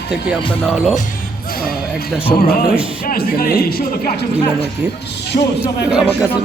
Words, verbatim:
থেকে আমরা নেওয়া হলো এক দেড়শো মানুষ এখানে দিলাম আর কি। আমার কাছে